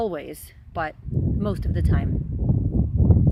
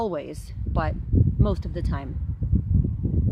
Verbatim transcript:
always, but most of the time.